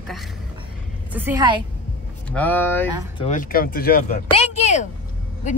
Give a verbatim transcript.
So say hi. Hi. Uh, so welcome to Jordan. Thank you.